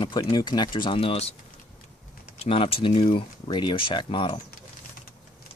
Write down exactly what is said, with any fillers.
I'm going to put new connectors on those to mount up to the new Radio Shack model.